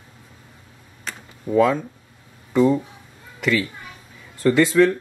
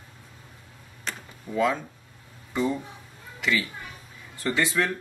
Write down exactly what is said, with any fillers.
one, two, three. So this will